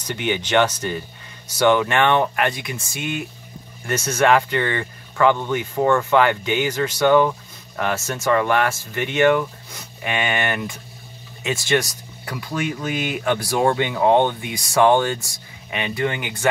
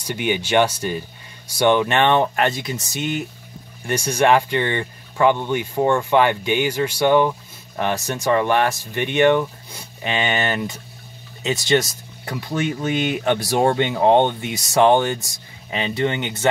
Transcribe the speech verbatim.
to be adjusted. So now, as you can see, this is after probably four or five days or so uh, since our last video, and it's just completely absorbing all of these solids and doing exactly